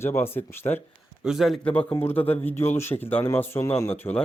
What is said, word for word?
bahsetmişler. Özellikle bakın burada da videolu şekilde animasyonlu anlatıyorlar.